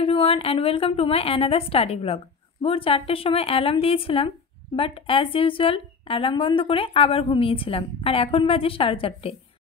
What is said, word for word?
everyone and welcome to my another study vlog. ভোর চারটের সময় অ্যালার্ম দিয়েছিলাম, বাট অ্যাজ ইউজুয়াল অ্যালার্ম বন্ধ করে আবার ঘুমিয়েছিলাম, আর এখন বাজে সাড়ে চারটে।